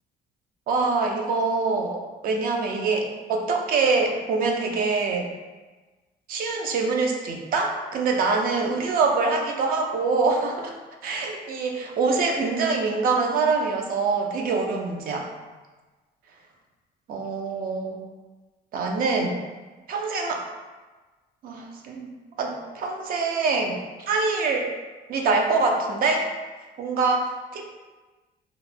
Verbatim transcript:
와, 이거, 왜냐하면 이게 어떻게 보면 되게 쉬운 질문일 수도 있다? 근데 나는 의류업을 하기도 하고, 이 옷에 굉장히 민감한 사람이어서 되게 어려운 문제야. 어, 나는 평생, 아, 쌤. 아, 평생 하이힐이 날 것 같은데? 뭔가